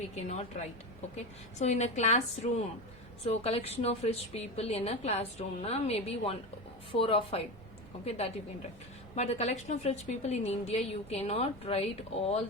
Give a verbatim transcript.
we cannot write. Okay, so in a classroom, so collection of rich people in a classroom, na, maybe one, four or five. Okay, that you can write. But the collection of rich people in India, you cannot write all